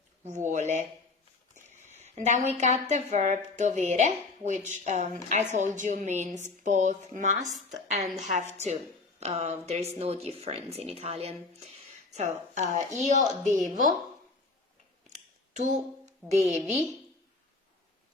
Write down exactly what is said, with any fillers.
vuole. And then we got the verb dovere, which um, I told you means both must and have to. Uh, there is no difference in Italian. So, uh, io devo, tu devi,